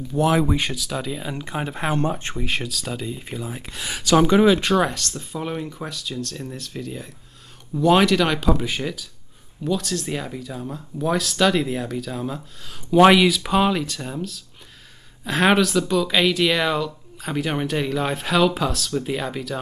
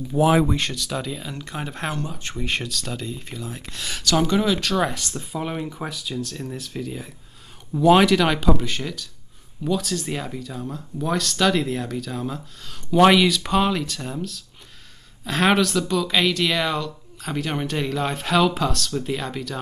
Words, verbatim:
why we should study it, and kind of how much we should study, if you like. So I'm going to address the following questions in this video. Why did I publish it? What is the Abhidharma? Why study the Abhidharma? Why use Pali terms? How does the book A D L, Abhidharma in Daily Life, help us with the Abhidharma?